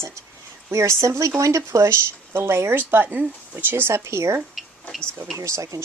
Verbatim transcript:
We are simply going to push the layers button, which is up here. Let's go over here so I can